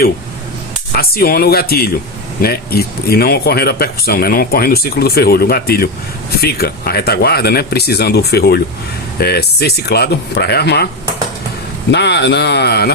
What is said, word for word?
aciona o gatilho, né? E, e não ocorrendo a percussão, né? Não ocorrendo o ciclo do ferrolho. O gatilho fica a retaguarda, né? Precisando o ferrolho é, ser ciclado para rearmar. Na, na, na